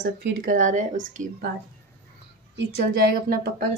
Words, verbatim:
सब फीड करा रहे हैं। उसके बाद ये चल जाएगा अपना पापा